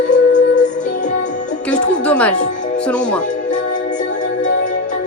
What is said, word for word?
Que je trouve dommage, selon moi.